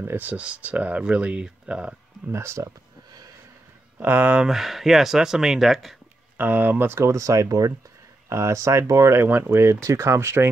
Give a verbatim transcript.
It's just uh, really uh, messed up. Um, yeah, so that's the main deck. Um, let's go with the sideboard. Uh, sideboard, I went with two comp strings.